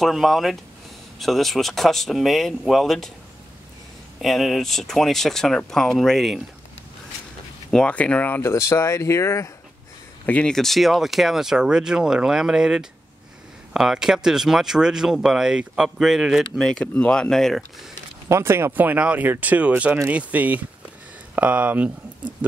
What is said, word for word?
coupler mounted. So this was custom made, welded, and it's a twenty-six hundred pound rating. Walking around to the side here, again you can see all the cabinets are original, they're laminated. Uh, kept it as much original, but I upgraded it, make it a lot nicer. One thing I'll point out here too is underneath the, um, the